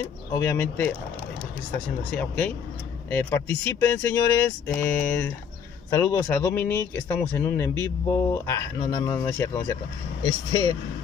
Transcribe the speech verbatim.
Obviamente, ¿por qué se está haciendo así? Ok. Eh, participen, señores. Eh, saludos a Dominic. Estamos en un en vivo. Ah, no, no, no, no es cierto, no es cierto. Este...